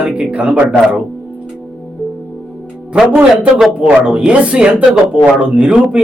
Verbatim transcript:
కనబడ్డారు. ప్రభు ఎంత గొప్పవాడు, యేసు ఎంత గొప్పవాడు నిరూపి